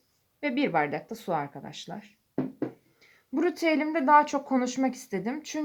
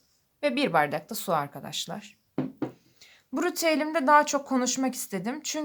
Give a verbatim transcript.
Ve bir bardak da su arkadaşlar. Bruty elimde daha çok konuşmak istedim. Çünkü